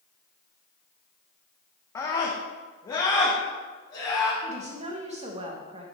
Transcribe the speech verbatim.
He doesn't know you so well,